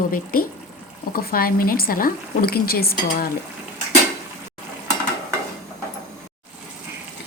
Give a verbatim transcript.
పెట్టి ఒక five minutes అలా ఉడికించేసుకోవాలి.